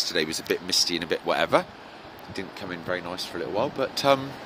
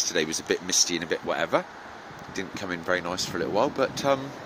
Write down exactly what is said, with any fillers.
Today was a bit misty and a bit whatever. It didn't come in very nice for a little while, but um,